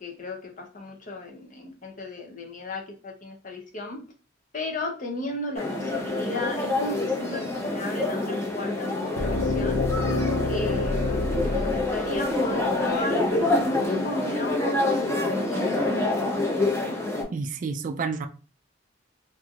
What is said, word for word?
que creo que pasa mucho en, en gente de, de mi edad que ya tiene esta visión, pero teniendo la posibilidad de poder considerable en otras puertas de información, eh, me gustaría poder. Y sí, súper no.